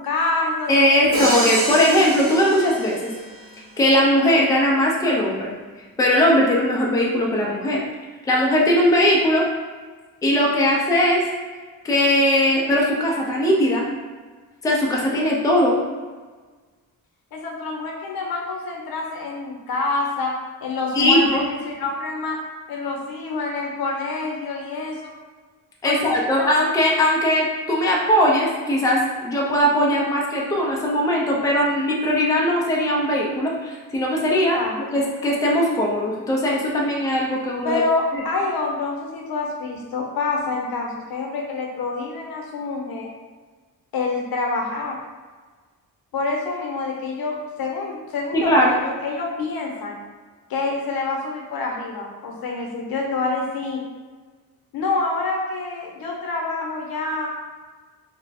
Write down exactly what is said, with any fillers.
carro. Eso, porque por ejemplo, tú ves muchas veces que la mujer gana más que el hombre, pero el hombre tiene un mejor vehículo que la mujer. La mujer tiene un vehículo y lo que hace es que, pero su casa está nítida, o sea, su casa tiene todo. Exacto, la mujer tiene más concentrarse en casa, en los hijos, si no más en los hijos, en el colegio y eso. Exacto, aunque, aunque tú me apoyes, quizás yo pueda apoyar más que tú en ese momento, pero mi prioridad no sería un vehículo, sino que sería que, que estemos cómodos. Entonces eso también es algo que uno... Pero hay hombres, no sé si tú has visto, pasa en casos que hay hombres que le prohíben a su mujer el trabajar. Por eso mismo de que ellos, según, según sí, claro. ellos, ellos piensan que se le va a subir por arriba, o sea, en el sentido de que va a decir, no, ahora que yo trabajo ya,